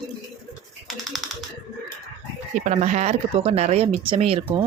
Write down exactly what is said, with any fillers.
இப்போ நம்ம ஹேருக்கு போக நிறைய மிச்சமே இருக்கும்.